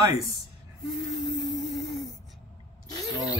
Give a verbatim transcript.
Nice. So